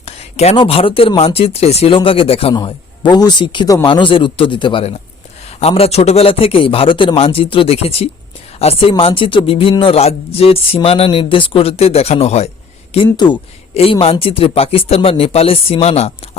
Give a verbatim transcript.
কেন ভারতের মানচিত্রে শ্রীলঙ্কাকে দেখানো হয়? বহু শিক্ষিত মানুষ এর উত্তর দিতে পারে না। আমরা ছোটবেলা থেকেই ভারতের মানচিত্র দেখেছি, আর সেই মানচিত্র বিভিন্ন রাজ্যের সীমানা নির্দেশ করতে দেখানো হয়, কিন্তু এই মানচিত্রে পাকিস্তান বা নেপালের সীমানা